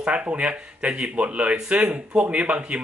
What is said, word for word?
แฟตพวกนี้จะหยิบหมดเลยซึ่งพวกนี้บางที